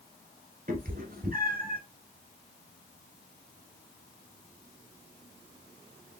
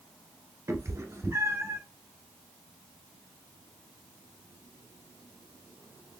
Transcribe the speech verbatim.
(no speech)